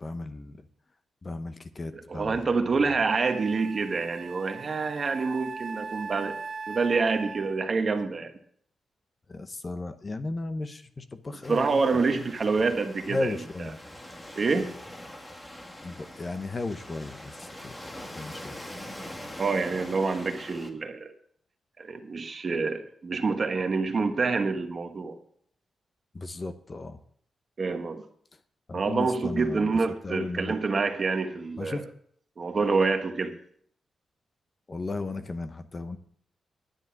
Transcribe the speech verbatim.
بعمل بعمل كيكات هو بعمل. انت بتقولها عادي ليه كده يعني هو ها- يعني ممكن اكون بعمل وده ليه عادي كده دي حاجه جامده يعني. الصراحة يعني أنا مش مش طباخ قوي الصراحه هو انا ماليش في الحلويات قد كده هاوي يعني شوية. ايه. ب- يعني هاوي شوية بس كده مش أكتر. اه يعني لو ما عندكش ال... يعني مش مش مت... يعني مش ممتهن الموضوع. بالظبط اه. فاهم قصدي. انا والله خلاص مبسوط جدا أنا ان انا اتبسطت أوي اتكلمت إنك معاك يعني في ما ال- شفت. في موضوع الهوايات وكده. والله وأنا كمان حتى